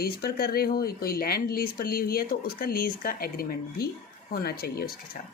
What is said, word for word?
Lease पर कर रहे हो, कोई लैंड लीज पर ली हुई है तो उसका लीज का एग्रीमेंट भी होना चाहिए उसके साथ।